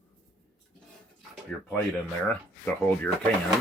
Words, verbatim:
your plate in there to hold your can.